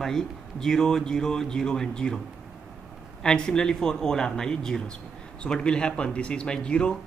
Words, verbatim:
I zero, zero, zero and zero, and similarly for all R N I zeros. So what will happen? This is my zero,